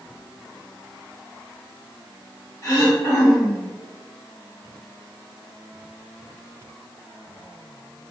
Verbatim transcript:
(no speech)